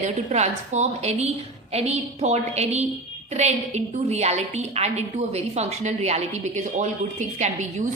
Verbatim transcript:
to transform any any thought, any trend into reality and into a very functional reality, because all good things can be used